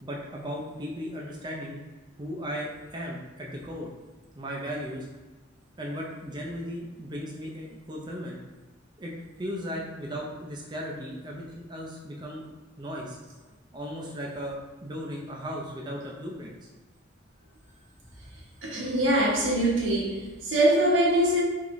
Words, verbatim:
but about deeply understanding who I am at the core, my values, and what genuinely brings me fulfillment. It feels like without this clarity, everything else becomes noise, almost like a building a house without a blueprints. Yeah, absolutely. Self awareness